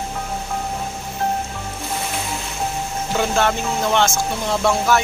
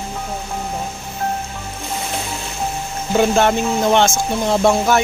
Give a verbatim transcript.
Sobrang daming nawasak ng mga bangka.